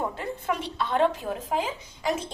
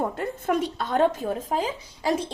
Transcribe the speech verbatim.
water from the R O purifier and the